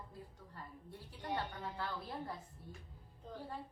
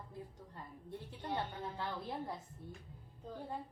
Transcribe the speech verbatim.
dari Tuhan. Jadi kita nggak ya, pernah tahu ya nggak sih, ya kan?